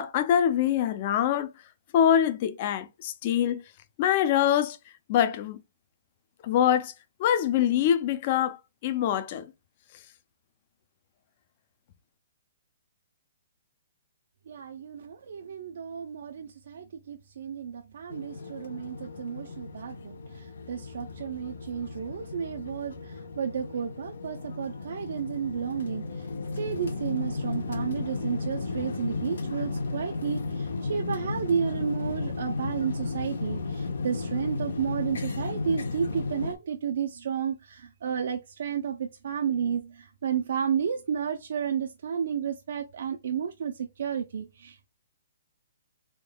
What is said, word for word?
other way around for the end. Still, my roast but words was believed become immortal. Yeah, you know, even though modern society keeps changing, the family still remains its emotional backbone. The structure may change, roles may evolve, but the core purpose about guidance and belonging stay the same. A strong family doesn't just raise individuals quietly, shape a healthier and more uh, balanced society. The strength of modern society is deeply connected to the strong, uh, like strength of its families. When families nurture understanding, respect, and emotional security,